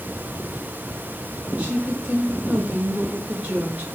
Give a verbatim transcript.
cinque tempo novembro e diante.